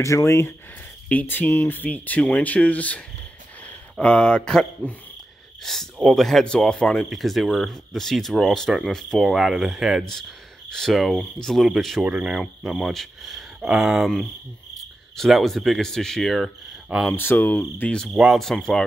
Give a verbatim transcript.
Originally eighteen feet two inches. Uh, cut all the heads off on it because they were the seeds were all starting to fall out of the heads. So it's a little bit shorter now, not much. Um, so that was the biggest this year. Um, so these wild sunflowers